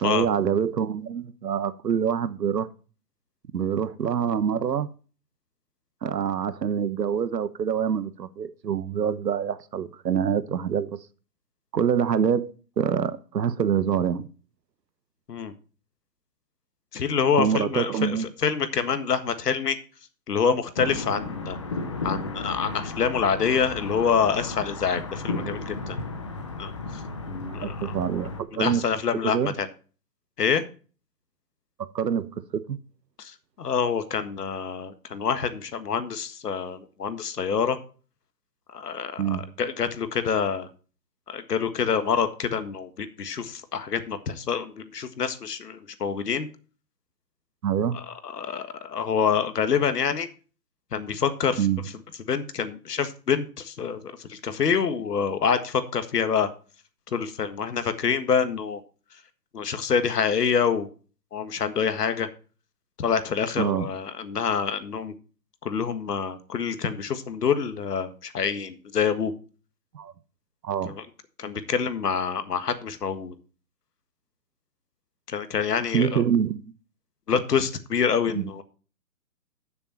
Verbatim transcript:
فهي اه عجبتهم، فكل واحد بيروح بيروح لها مرة آه، عشان يتجوزها وكده، وهي ما بتوافقش، وبيقعد بقى يحصل خناقات وحاجات، بس كل ده حاجات آه، تحس الهزار يعني. مم. في اللي هو فيلم ف- ف- ومراتاتهم. فيلم كمان لأحمد حلمي، اللي هو مختلف عن عن عن أفلامه العادية، اللي هو آسف على الإزعاج. ده فيلم جميل جدا. آه، آسف آه، على من فكرني أحسن أفلام بقصته كده، لأحمد حلمي. إيه؟ فكرني بقصته. اه هو كان آه، كان واحد مش مهندس، آه، مهندس طيارة. آه، مم. ج- جات له كده جاله كده مرض كده، انه بي- بيشوف حاجات ما بتحصل، بيشوف ناس مش مش موجودين. أيوه. آه، هو غالبا يعني كان بيفكر في مم. في- في بنت، كان شاف بنت في, في الكافيه و- وقعد يفكر فيها بقى طول الفيلم، واحنا فاكرين بقى انه إنه الشخصية دي حقيقية وهو مش عنده اي حاجة. طلعت في الاخر اه. آه، انها انهم كلهم، آه، كل اللي كان بيشوفهم دول آه، مش حقيقيين زي ابوه. اه. كان كان بيتكلم مع مع حد مش موجود. كان كان يعني في فيلم. بلوت تويست كبير قوي انه